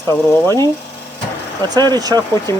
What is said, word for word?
Ставровані. А цей рычаг потім